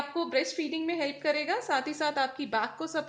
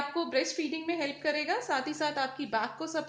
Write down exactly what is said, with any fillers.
आपको breast feeding में help करेगा, साथ ही साथ आपकी बैक को सपोर्ट